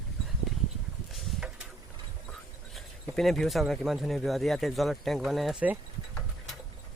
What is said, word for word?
ইপিনে ভিউ চাওক কিমান ধুনীয়া ভিউ। আজি ইয়াতে জলৰ টেংক বনাই আছে।